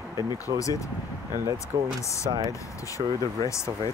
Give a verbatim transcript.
Let me close it and let's go inside to show you the rest of it.